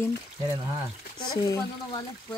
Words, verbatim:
Miren, ajá. Sí. Cuando no vale, pues.